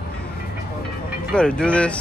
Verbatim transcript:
Better do this.